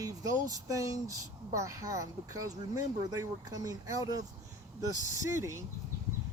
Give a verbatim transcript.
Leave those things behind, because remember, they were coming out of the city